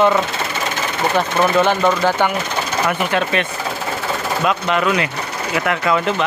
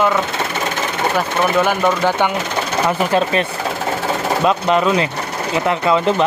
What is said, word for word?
bekas perondolan baru datang langsung servis bak baru nih. Kata kawan tuh